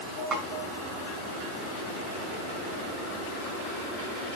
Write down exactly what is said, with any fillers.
(no speech)